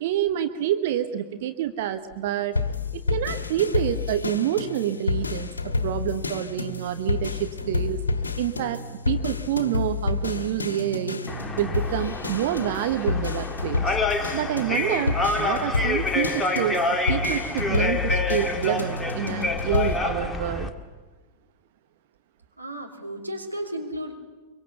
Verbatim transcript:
A I might replace repetitive tasks, but it cannot replace uh, emotional intelligence, uh, problem solving, or leadership skills. In fact, people who know how to use A I will become more valuable in the workplace. But I wonder, what are some future skills that people should learn to stay relevant in an A I powered world? Ah, future skills include